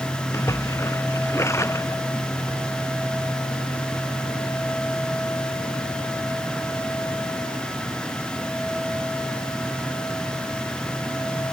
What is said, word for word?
(no speech)